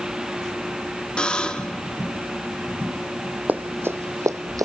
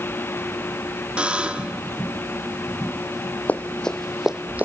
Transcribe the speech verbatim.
(no speech)